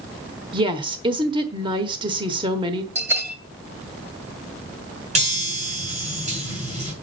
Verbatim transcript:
Yes, isn't it nice to see so many